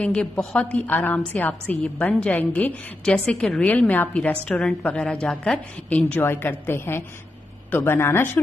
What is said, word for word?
बहुत ही आराम से आपसे ये बन जाएंगे जैसे कि रियल में आप रेस्टोरेंट वगैरह जाकर एंजॉय करते हैं। तो बनाना शुरू